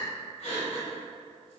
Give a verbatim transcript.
(no speech)